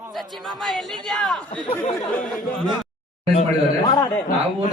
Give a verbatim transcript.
ಸಚಿನ್ ಮಾಮ ಎಲ್ಲಿದ್ಯಾ?